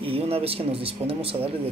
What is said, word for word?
Y una vez que nos disponemos a darle de